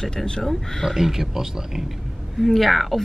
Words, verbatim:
en zo. Wel één keer pas, nou één keer. Ja, of